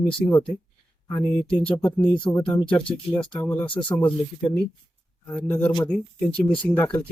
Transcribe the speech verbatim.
Missing होते आणि त्यांच्या पत्नीसोबत आम्ही चर्चा केली असता आम्हाला असं समजलं की त्यांनी नगरमध्ये त्यांची मिसिंग दाखल केली.